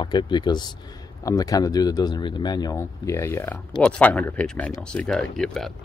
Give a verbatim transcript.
pocket because I'm the kind of dude that doesn't read the manual. Yeah, yeah. Well, it's a five hundred page manual, so you gotta give that